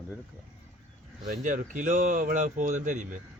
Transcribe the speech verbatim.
இருக்கு. வெஞ்ச ஒரு கிலோ எவ்வளவு போகுதுன்னு தெரியுமே.